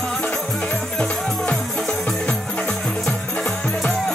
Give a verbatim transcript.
(no speech)